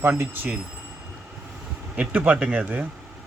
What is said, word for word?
பாண்டிச்சேரி. எட்டு பாட்டுங்க அது.